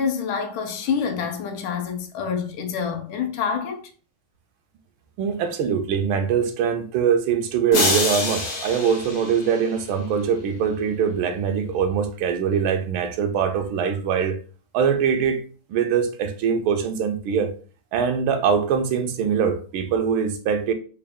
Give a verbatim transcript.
Is like a shield as much as it's urged. It's a you know target. Mm, absolutely. Mental strength uh, seems to be a real armor. I have also noticed that in some culture, people treat uh, black magic almost casually, like natural part of life, while others treat it with just extreme cautions and fear. And the outcome seems similar. People who respect it